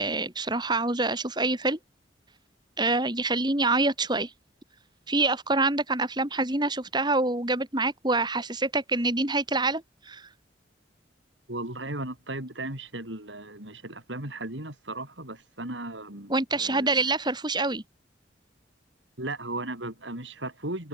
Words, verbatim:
آه، بصراحة عاوزة أشوف أي فيلم آه، يخليني أعيط شوية. في أفكار عندك عن أفلام حزينة شفتها وجابت معاك وحسستك إن دي نهاية العالم؟ والله وانا الطيب بتاعي مش ال... مش الافلام الحزينه الصراحه، بس انا وأنت الشهادة ب... لله فرفوش قوي. لا، هو انا ببقى مش فرفوش،